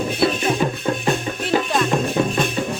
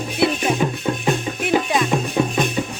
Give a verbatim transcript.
তিনটা তিনটা